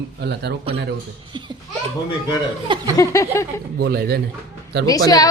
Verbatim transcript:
અલા તારો પપ્પા ના રહે બોલાય જાય ને તાર પપ્પા